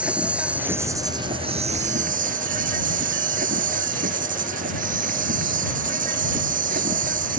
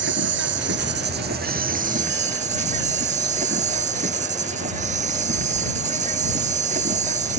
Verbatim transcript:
(no speech)